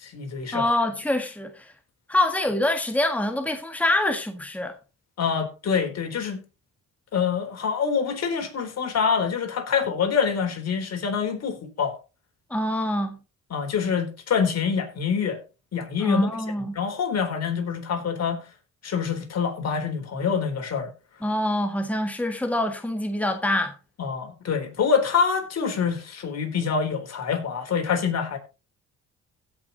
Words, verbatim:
一堆事儿。哦，确实，他好像有一段时间好像都被封杀了，是不是？啊，对对，就是，呃，好，我不确定是不是封杀了，就是他开火锅店儿那段时间是相当于不火哦啊，就是赚钱养音乐，养音乐梦想。哦然后后面好像这不是他和他是不是他老婆还是女朋友那个事儿哦，好像是受到了冲击比较大。啊，对，不过他就是属于比较有才华，所以他现在还